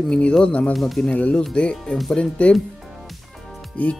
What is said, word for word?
Mini dos, nada más no tiene la luz de enfrente. Y